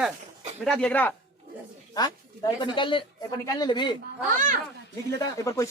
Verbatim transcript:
मिटा दिया करा हां एक बार निकाल ले एक बार निकाल ले ले भी हां लिख लेता एक बार कोई